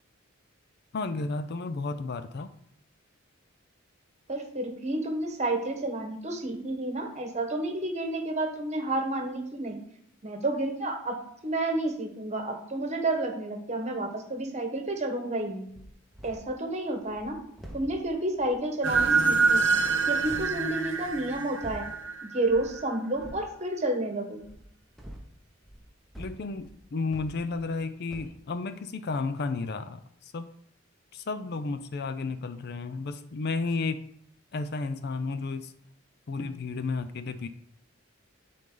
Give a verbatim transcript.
हाँ, गिरा तो मैं बहुत बार था। पर फिर भी तुमने साइकिल चलानी तो सीखी थी ना, ऐसा तो नहीं कि गिरने के बाद तुमने हार मान ली कि नहीं, मैं तो गिर गया, अब मैं नहीं सीखूंगा, अब तो मुझे डर लगने लग गया, मैं वापस कभी साइकिल पे चढ़ूंगा ही नहीं। ऐसा तो नहीं होता है ना, तुमने फिर भी साइकिल चलानी सीखी। यही तो जिंदगी का नियम होता है, गिरो संभलो और फिर चलने लगो। लेकिन मुझे लग रहा है कि अब मैं किसी काम का नहीं रहा। सब सब लोग मुझसे आगे निकल रहे हैं, बस मैं ही एक ऐसा इंसान हूँ जो इस पूरी भीड़ में अकेले भी।